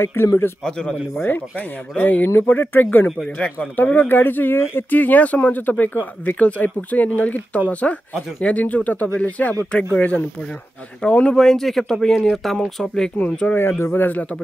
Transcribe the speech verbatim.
kilometre भन्नुभयो है हिँड्नु पर्यो ट्रेक गर्नु पर्यो तपाईँको गाडी चाहिँ यो यति यहाँसम्म चाहिँ तपाईँको भेहिकल्स आइपुग्छ यहाँदेखि अलिकति तल छ यहाँदेखि चाहिँ उता तपाईँले चाहिँ अब ट्रेक गरेर जानु पर्यो र आउनुभयो भने चाहिँ एकखेप तपाईँ यहाँनिर तामाङ सप लेख्नुहुन्छ र यहाँ ध्रुव दाजुलाई तपाईँ